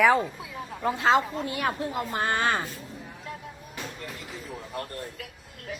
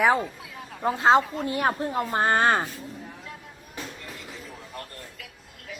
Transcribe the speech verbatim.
แล้วรองเท้าคู่นี้อ่ะเพิ่งเอามา